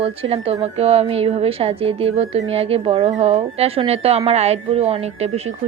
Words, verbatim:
বলছিলাম তোমাকেও আমি এইভাবে সাজিয়ে দেব, তুমি আগে বড় হও। এটা শুনে তো আমার আয়েত বুড়ি অনেকটা বেশি খুশি